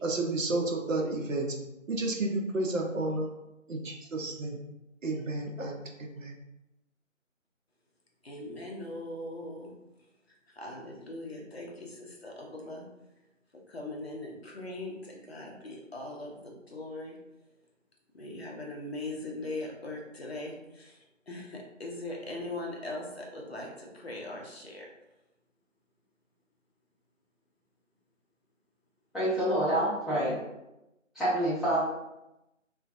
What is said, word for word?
as a result of that event. We just give you praise and honor in Jesus' name. Amen and amen. Amen. Oh, hallelujah. Thank you, Sister Obola, for coming in and praying. To God be all of the glory. May you have an amazing day at work today. Is there anyone else that would like to pray or share? Praise the Lord. I'll pray. Heavenly Father,